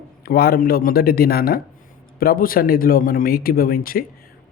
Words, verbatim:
వారంలో మొదటి దినాన ప్రభు సన్నిధిలో మనం ఏకీభవించి